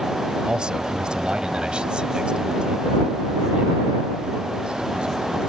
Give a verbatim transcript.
Also, he was delighted that I should sit next to him at table.